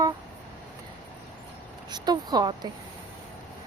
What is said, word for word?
штовхати.